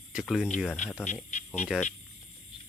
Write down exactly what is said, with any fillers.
จะกลืนเหยื่อนะฮะตอนนี้ผมจะ